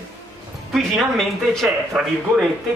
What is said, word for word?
Qui finalmente c'è, tra virgolette,